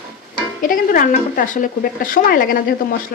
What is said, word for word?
এটা কিন্তু রান্না করতে আসলে খুব একটা সময় লাগে না, যেহেতু মশলা